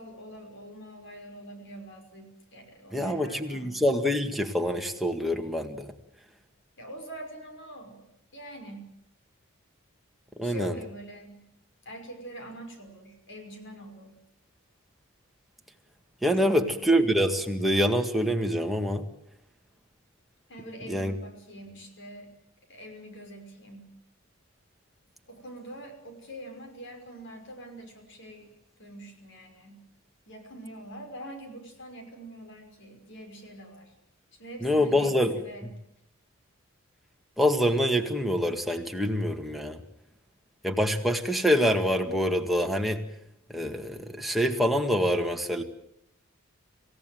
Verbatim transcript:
Olam, olmamayla olabiliyor bazı e, Ya ama kim olaylarda. duygusal değil ki falan işte oluyorum ben de. Ya o zaten ama yani şey Aynen. oluyor böyle erkekleri anaç olur, evcimen olur. Yani evet tutuyor biraz şimdi. Yalan söylemeyeceğim ama Yani böyle evime yani bakayım işte evimi gözeteyim. O konuda okey ama diğer konularda ben de çok şey duymuştum yani. Yakınıyorlar ve hangi burçtan yakınmıyorlar ki diye bir şey de var. Şimdi ne o hepsinin bazıları eksi ve bazılarından yakınmıyorlar sanki bilmiyorum ya. Ya baş, başka şeyler var bu arada. Hani e, şey falan da var mesela.